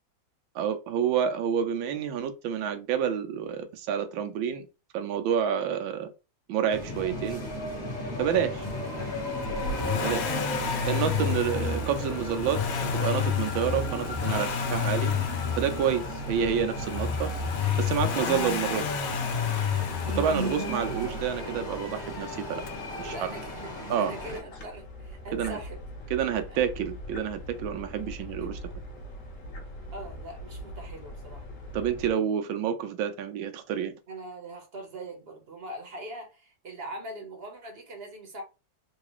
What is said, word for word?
أو- هو هو بما اني هنط من على الجبل بس على ترامبولين، فالموضوع آه، مرعب شويتين، فبلاش بلاش. النط من ال- قفز المظلات تبقى نطت من طيارة فنطت من على ارتفاع عالي، فده كويس، هي هي نفس النطة بس معاك مظلة المرة دي. وطبعا الغوص مع القروش ده انا كده ابقى بضحي بنفسي، فلا مش لا، هعمل. كده كده اه كده هتخلق كده انا هت... هنسحب. كده انا هتاكل كده انا هتاكل وانا ما احبش ان القروش تاكل. اه لا، مش متحلو بصراحة. طب انت لو في الموقف ده هتعملي ايه؟ هتختاري ايه؟ انا هختار زيك برضو. هما الحقيقة اللي عمل المغامرة دي كان لازم يصعب